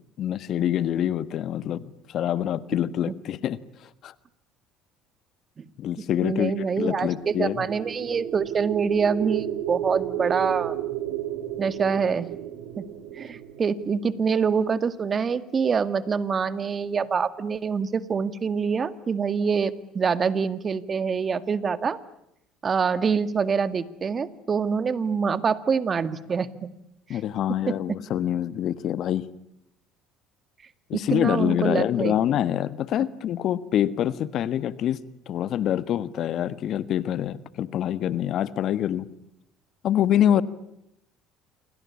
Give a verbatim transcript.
नशेड़ी के जड़ी होते हैं, मतलब शराब वराब की लत लगती है। सिगरेट नहीं विगरेट की भाई, लत आज के लगती है। जमाने में ये सोशल मीडिया भी बहुत बड़ा नशा है। कि- कितने लोगों का तो सुना है कि अ, मतलब माँ ने या बाप ने उनसे फोन छीन लिया कि भाई ये ज्यादा गेम खेलते हैं या फिर ज्यादा रील्स वगैरह देखते हैं, तो उन्होंने माँ बाप को ही मार दिया है। अरे हाँ यार, वो सब न्यूज़ भी देखी है भाई। इसीलिए इतना डर लग उनको रहा है यार, लत है डरावना कि है यार। पता है तुमको, पेपर से पहले का एटलीस्ट थोड़ा सा डर तो होता है यार कि कल पेपर है, कल पढ़ाई करनी है, आज पढ़ाई कर लूँ। अब वो भी नहीं हो रहा।